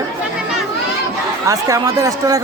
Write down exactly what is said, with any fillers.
আজকে আমাদের স্টোরে